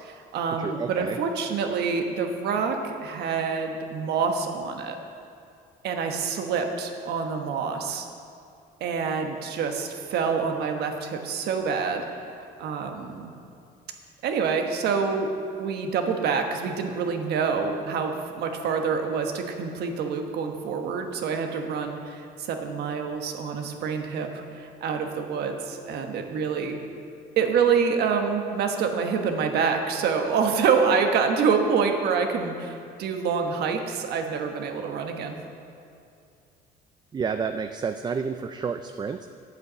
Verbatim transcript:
Um, but Okay. unfortunately, the rock had moss on it, and I slipped on the moss and just fell on my left hip so bad. Um, anyway, so we doubled back because we didn't really know how much farther it was to complete the loop going forward. So I had to run seven miles on a sprained hip out of the woods, and it really it really um, messed up my hip and my back. So although I've gotten to a point where I can do long hikes, I've never been able to run again. Yeah, that makes sense. Not even for short sprints.